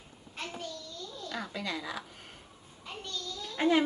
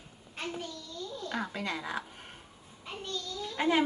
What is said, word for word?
อันนี้อ่ะไปไหนละอันนี้อันไหน